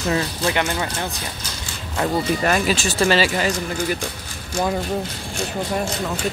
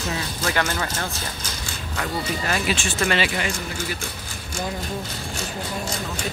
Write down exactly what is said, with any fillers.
here, like I'm in right now, so yeah. I will be back in just a minute, guys. I'm gonna go get the water roll, push my pants, and I'll get